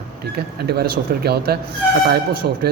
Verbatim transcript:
ठीक है। Antivirus software क्या होता है? A type of software